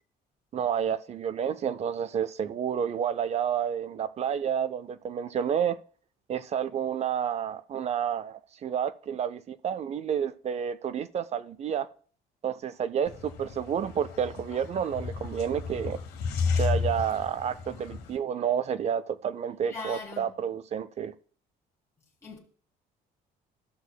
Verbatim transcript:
no hay así violencia, entonces es seguro. Igual allá en la playa donde te mencioné, es algo una, una ciudad que la visitan miles de turistas al día. Entonces allá es súper seguro porque al gobierno no le conviene que, que haya actos delictivos, no sería totalmente Claro. contraproducente. En-